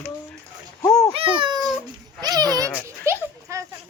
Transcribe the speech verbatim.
Ho, ho.